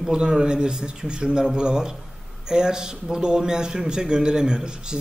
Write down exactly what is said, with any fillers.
Buradan öğrenebilirsiniz. Tüm sürümler burada var. Eğer burada olmayan sürüm ise gönderemiyordur. Siz